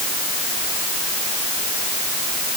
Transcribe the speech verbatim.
(no speech)